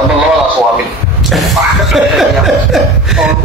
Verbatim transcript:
temen lo langsung amin.